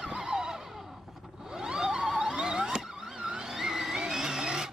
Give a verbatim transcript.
(no speech)